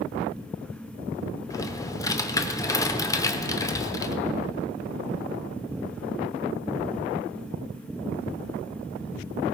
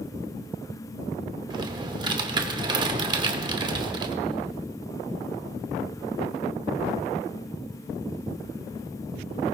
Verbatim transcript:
(no speech)